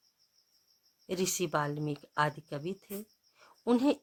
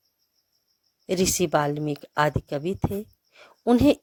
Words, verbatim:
ऋषि वाल्मीकि आदि कवि थे। उन्हें